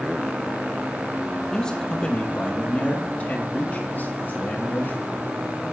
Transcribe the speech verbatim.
It was accompanied by a mere ten breeches, as a ammunition.